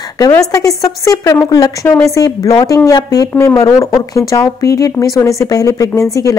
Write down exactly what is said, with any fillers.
गर्भावस्था के सबसे प्रमुख लक्षणों में से ब्लॉटिंग या पेट में मरोड़ और खिंचाव पीरियड मिस होने से पहले प्रेगनेंसी के